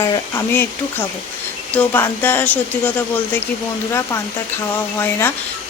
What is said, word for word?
আর আমি একটু খাবো। তো পান্তা সত্যি কথা বলতে কি বন্ধুরা, পান্তা খাওয়া হয় না।